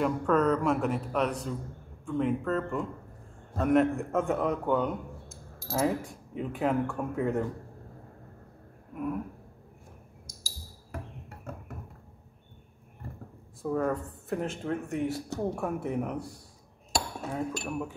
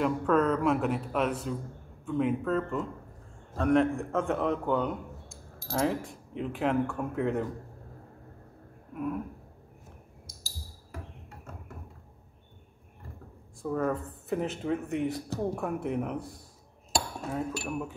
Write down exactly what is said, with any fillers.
permanganate has remained purple, and like the other alcohol, right, you can compare them. Mm. So we're finished with these two containers. Alright, put them back